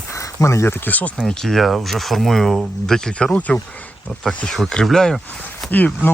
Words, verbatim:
У мене є такі сосни, які я вже формую декілька років. От так їх викривляю. І, ну,